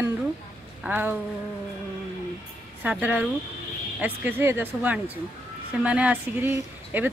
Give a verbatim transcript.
सादरारू SK से सब आनी से आसिक